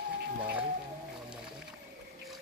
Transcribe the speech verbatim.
Mở đi.